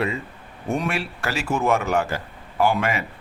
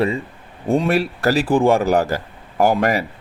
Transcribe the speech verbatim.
உம்மில் களி கூறுவார்களாக. ஆமென்.